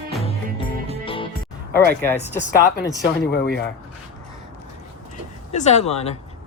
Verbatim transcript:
All right, guys, just stopping and showing you where we are. Here's the headliner.